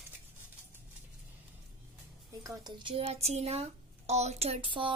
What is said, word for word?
We got the Giratina altered form.